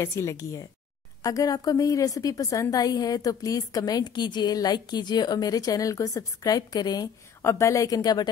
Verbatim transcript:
कैसी लगी है। अगर आपको मेरी रेसिपी पसंद आई है तो प्लीज कमेंट कीजिए, लाइक कीजिए और मेरे चैनल को सब्सक्राइब करें और बेल आइकन का बटन